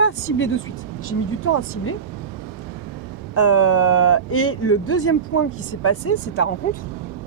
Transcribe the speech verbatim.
pas ciblé de suite. J'ai mis du temps à cibler. Euh, et le deuxième point qui s'est passé, c'est ta rencontre.